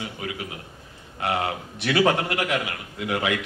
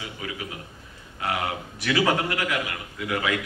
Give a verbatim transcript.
ഒരുക്കുന്നത്. ജിനു പത്തനംതിട്ടക്കാരനാണ് ഇതിന്റെ റൈറ്റ്